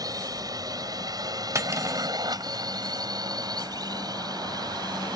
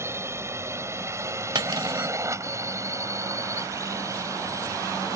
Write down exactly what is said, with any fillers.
(no speech)